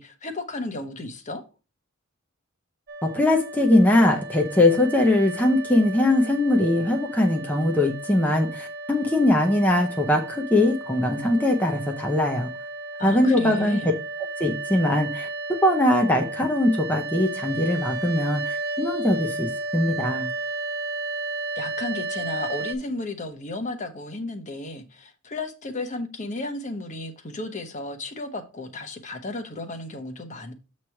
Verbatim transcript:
회복하는 경우도 있어? 어, 플라스틱이나 대체 소재를 삼킨 해양 생물이 회복하는 경우도 있지만 삼킨 양이나 조각 크기, 건강 상태에 따라서 달라요. 아, 작은 조각은 그래. 대체할 수 있지만 크거나 날카로운 조각이 장기를 막으면 치명적일 수 있습니다. 약한 개체나 어린 생물이 더 위험하다고 했는데, 플라스틱을 삼킨 해양 생물이 구조돼서 치료받고 다시 바다로 돌아가는 경우도 많아.